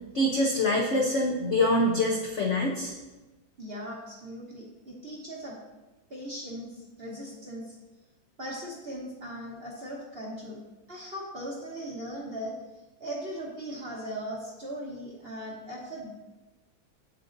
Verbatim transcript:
teaches life lesson beyond just finance? Yeah, absolutely. It teaches a patience, resistance, persistence, and a self-control. I have personally learned that every rupee has a story and effort